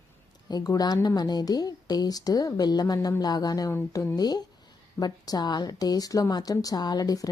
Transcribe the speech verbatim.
ఈ గుడాన్నం అనేది టేస్ట్ బెల్లం అన్నం లాగానే ఉంటుంది, బట్ చాలా టేస్ట్లో మాత్రం చాలా డిఫరెంట్